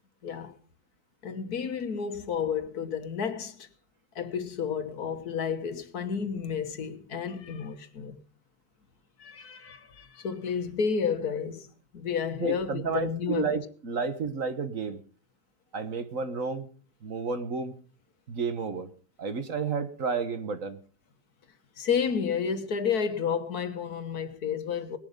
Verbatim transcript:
Yeah. And we will move forward to the next episode of Life is Funny, Messy, and Emotional. So please be here, guys. We are Hey, here with the sometimes I new feel like episode. life is like a game. I make one wrong, move on, boom, game over. I wish I had try again button. Same here. Yesterday I dropped my phone on my face while